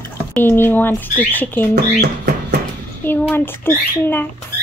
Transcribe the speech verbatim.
Beanie wants the chicken. He wants the snacks.